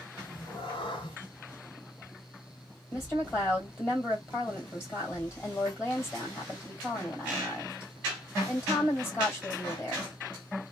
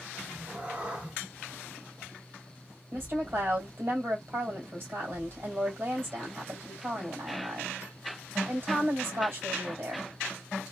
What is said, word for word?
Mister MacLeod, the Member of Parliament from Scotland, and Lord Lansdowne happened to be calling when I arrived, and Tom and the Scotch lady were there.